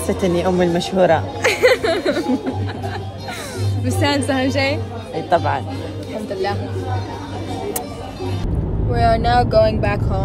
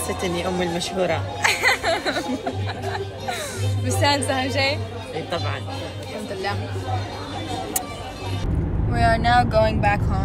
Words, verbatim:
ستني أمي المشهورة. مستانسة أهم شيء؟ طبعا الحمد لله. We are now going back home.